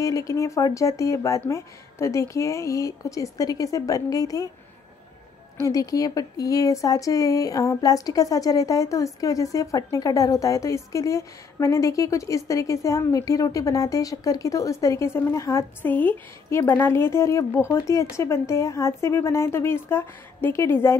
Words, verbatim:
लेकिन ये फट जाती है बाद में। तो देखिए ये कुछ इस तरीके से बन गई थी। देखिए बट ये साँचे प्लास्टिक का साँचा रहता है तो इसकी वजह से फटने का डर होता है। तो इसके लिए मैंने देखिए कुछ इस तरीके से हम मीठी रोटी बनाते हैं शक्कर की, तो उस तरीके से मैंने हाथ से ही ये बना लिए थे और ये बहुत ही अच्छे बनते हैं। हाथ से भी बनाए तो भी इसका देखिए डिज़ाइन